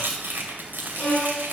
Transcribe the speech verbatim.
(no speech)